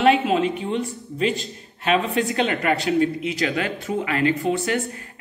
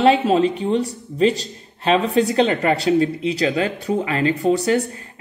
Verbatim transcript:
Unlike molecules which have a physical attraction with each other through ionic forces,